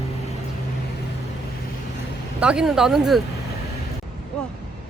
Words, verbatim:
나기는 나는 듯. 와.